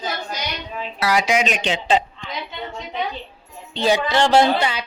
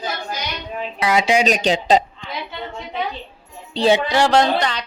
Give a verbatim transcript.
ಆಟ ಆಡ್ಲಿಕ್ಕೆ ಎಟ್ಟ ಎಟ್ರ ಬಂತ ಆಟ